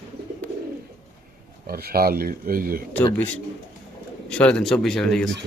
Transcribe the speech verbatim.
আর শালি এই যে চব্বিশ সরে দেন চব্বিশ